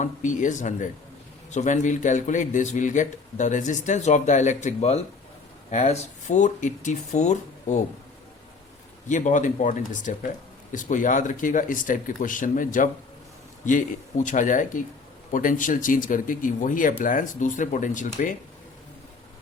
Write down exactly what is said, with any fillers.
P is one hundred. So when we'll calculate this, we'll get the resistance of the electric bulb as four eighty-four ohm. ये बहुत important step है, इसको याद रखिएगा इस type के क्वेश्चन में जब ये पूछा जाए कि पोटेंशियल चेंज करके कि वही अप्लायंस दूसरे पोटेंशियल पे